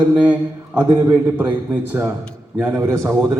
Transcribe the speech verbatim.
തന്നെ അതിനുവേണ്ടി പ്രയത്നിച്ച ഞാൻ അവരെ സഹോദര